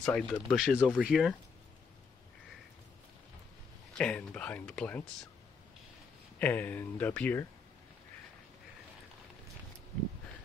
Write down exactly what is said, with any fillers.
inside the bushes over here and behind the plants and up here.